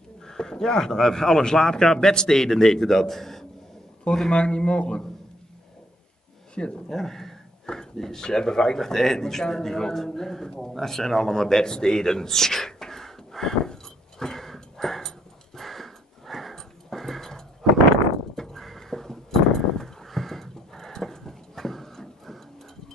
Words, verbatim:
Ja, nog even alle slaapkamer, bedsteden heette dat. God, dat maakt niet mogelijk. Shit. Ja. Die is uh, beveiligd, hè, die, die, die God. Dat zijn allemaal bedsteden.